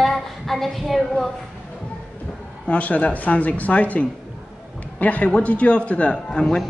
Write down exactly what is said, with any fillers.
and the Canary Wolf. Masha, that sounds exciting. Yahya, what did you do after that? And when?